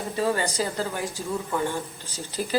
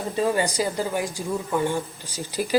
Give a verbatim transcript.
ਸਕਦੇ ਹੋ, ਵੈਸੇ ਅਦਰਵਾਈਜ਼ ਜ਼ਰੂਰ ਪਾਉਣਾ ਤੁਸੀਂ, ਠੀਕ ਹੈ।